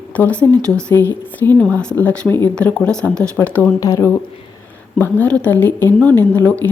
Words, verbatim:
తులసిని చూసి శ్రీనివాస్ లక్ష్మి ఇద్దరు కూడా సంతోషపడుతూ ఉంటారు. బంగారు తల్లి ఎన్నో నిందలు